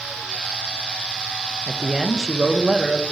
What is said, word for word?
At the end, she wrote a letter